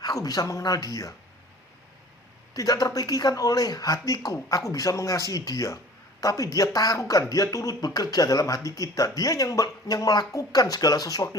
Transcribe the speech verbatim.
Aku bisa mengenal dia. Tidak terpikirkan oleh hatiku, aku bisa mengasihi dia. Tapi dia taruhkan, dia turut bekerja dalam hati kita. Dia yang yang melakukan segala sesuatu